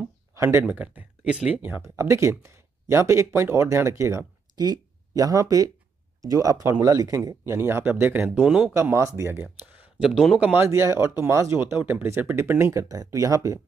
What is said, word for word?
Hundred में करते हैं, इसलिए यहाँ पे। अब देखिए यहाँ पे एक पॉइंट और ध्यान रखिएगा कि यहाँ पे जो आप फॉर्मूला लिखेंगे, यानी यहाँ पे आप देख रहे हैं दोनों का मास दिया गया। जब दोनों का मास दिया है और तो मास जो होता है वो टेम्परेचर पे डिपेंड नहीं करता है, तो यहाँ पे